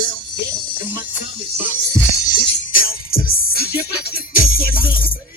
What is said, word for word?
Yeah, in my tummy box.